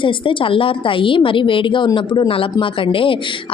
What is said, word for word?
చేస్తే చల్లారుతాయి, మరి వేడిగా ఉన్నప్పుడు నలపమాకండే.